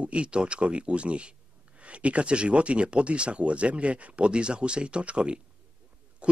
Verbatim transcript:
i točkovi uz njih. I kad se životinje podisahu od zemlje, podizahu se i točkovi.